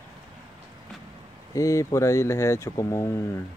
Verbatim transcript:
Y por ahí les he hecho como un